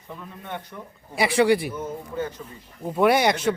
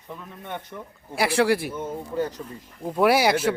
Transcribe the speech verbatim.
একশো কেজি উপরে একশো